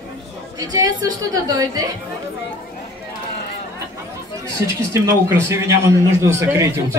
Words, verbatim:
Диджея също да дойде. Всички сте много красиви, няма нужда да се криете от